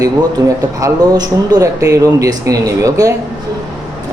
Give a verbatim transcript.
দেবো, তুমি একটা ভালো সুন্দর একটা এরকম ড্রেস কিনে নেবে। ওকে।